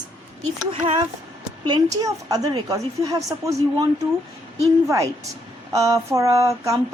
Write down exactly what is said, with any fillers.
if you have plenty of other records, if you have, suppose you want to invite uh, for a company